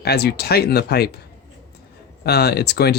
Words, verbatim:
as you tighten the pipe, uh, it's going to